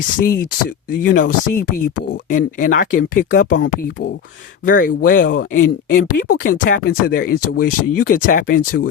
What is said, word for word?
see to, you know, see people, and, and I can pick up on people very well, and, and people can tap into their intuition. You can tap into it.